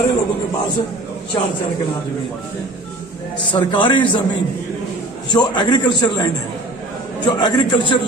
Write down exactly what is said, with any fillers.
सारे लोगों के पास चार चार कनाल जमीन, सरकारी जमीन जो एग्रीकल्चर लैंड है, जो एग्रीकल्चर